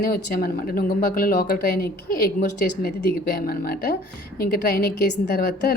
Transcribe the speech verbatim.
వచ్చామన్నమాట. నుంగంబాకలో local train ఎక్కి Egmore station అయితే దిగిపోయామన్నమాట. ఇంకా ట్రైన్ ఎక్కేసిన తర్వాత